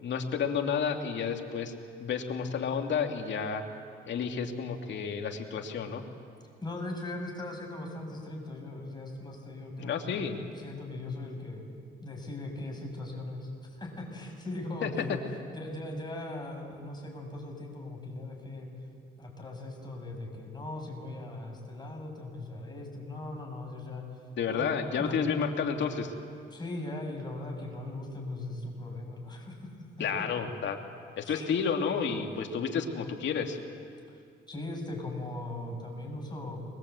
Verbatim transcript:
no esperando nada y ya después ves cómo está la onda y ya eliges como que la situación, ¿no? No, de hecho ya me estaba haciendo bastante estricto, yo ya es más te digo, creo Ah, que sí. siento que yo soy el que decide qué situaciones. Sí, como que ya, ya, ya, no sé, con el paso del tiempo como que ya dejé atrás esto de, de que no, si voy a este lado tengo que usar este, no, no, no, yo ya, De verdad, ya lo tienes bien marcado entonces. sí, ya, y la verdad que no le gusta pues es su problema, ¿no? Claro, da- es tu estilo, ¿no? Y pues tú vistes como tú quieres. Sí, este, como también uso